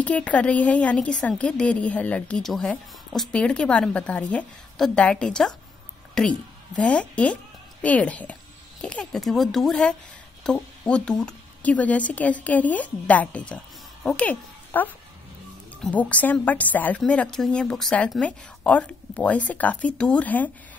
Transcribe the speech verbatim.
Indicate कर रही है, यानी कि संकेत दे रही है लड़की जो है, उस पेड़ के बारे में बता रही है, तो दैट इज अ ट्री, वह एक पेड़ है, ठीक है, क्योंकि वो दूर है तो वो दूर की वजह से कैसे कह रही है, दैट इज अ, ओके। अब बुक्स हैं बट सेल्फ में रखी हुई हैं, बुक सेल्फ में, और बॉय से काफी दूर हैं,